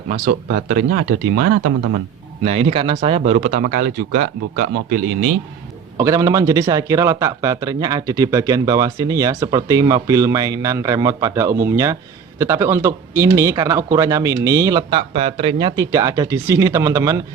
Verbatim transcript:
masuk baterainya ada di mana teman-teman. Nah ini karena saya baru pertama kali juga buka mobil ini. Oke teman-teman, jadi saya kira letak baterainya ada di bagian bawah sini ya, seperti mobil mainan remote pada umumnya. Tetapi untuk ini karena ukurannya mini, letak baterainya tidak ada di sini teman-teman.